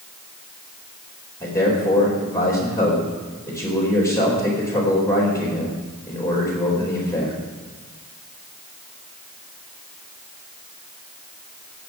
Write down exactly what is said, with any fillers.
I therefore advise and hope that you will yourself take the trouble of writing to him in order to open the affair.